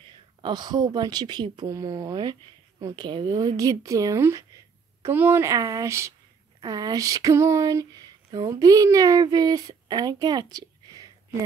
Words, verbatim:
a whole bunch of people more. Okay, we'll get them. Come on, Ash. Ash, come on. Don't be nervous. I got you.